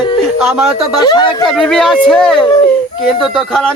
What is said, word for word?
আমার তো বাসায় একটা বিবি আছে, কিন্তু তখন